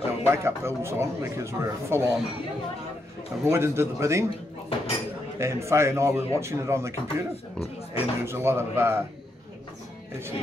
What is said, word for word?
Our wake-up bill's on because we're full on. Royden did the bidding, and Faye and I were watching it on the computer, and there was a lot of uh, actually